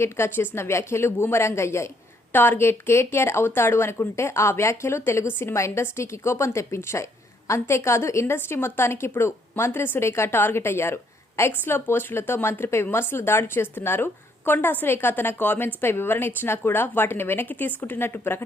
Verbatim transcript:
గా చేసిన వ్యాఖ్యలు బూమరాంగ్ అయ్యాయి. టార్గెట్ కేటీఆర్ అవుతాడు అనుకుంటే ఆ వ్యాఖ్యలు తెలుగు సినిమా ఇండస్ట్రీకి కోపం తెప్పించాయి. అంతేకాదు ఇండస్ట్రీ మొత్తానికి ఇప్పుడు మంత్రి సురేఖ టార్గెట్ అయ్యారు. ఎక్స్ లో పోస్టులతో మంత్రిపై విమర్శలు దాడి చేస్తున్నారు. కొండా సురేఖ తన కామెంట్స్ పై వివరణ ఇచ్చినా కూడా వాటిని వెనక్కి తీసుకుంటున్నట్టు ప్రకటన